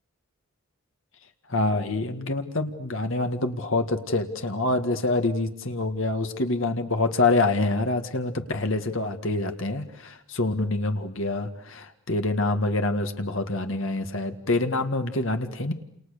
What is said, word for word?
हाँ, ये उनके मतलब गाने वाने तो बहुत अच्छे अच्छे हैं। और जैसे अरिजीत सिंह हो गया, उसके भी गाने बहुत सारे आए हैं यार आजकल, मतलब पहले से तो आते ही जाते हैं। सोनू निगम हो गया, तेरे नाम वगैरह में उसने बहुत गाने गाए हैं, शायद तेरे नाम में उनके गाने थे नहीं।